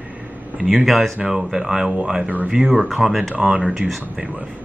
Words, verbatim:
And you guys know that I will either review or comment on or do something with.